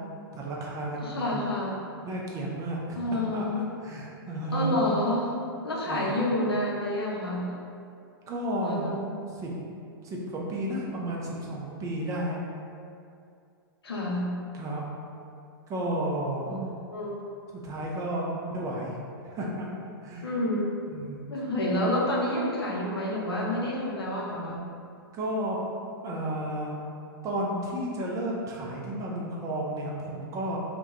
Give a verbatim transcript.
แต่ราคาค่ะๆน่าเกลียดมาก อ๋อ อะฮอ๋อเหรอ ะ แล้วขายอยู่นานไหมอะคะ? ก็ ตอนนั้น สิบ สิบ กว่าปีนะ ประมาณ สิบสอง ปีได้ ค่ะ ครับ ก็ อ๋อ เออ สุดท้ายก็ไม่ไหว อืม อืม ไม่ไหวแล้ว แล้วตอนนี้ยังขายอยู่ไหม หรือว่าไม่ได้ทำแล้วอะคะ? ก็ เอ่อ ตอนที่จะเลิกขายที่มาบุญครองเนี่ย ผมก็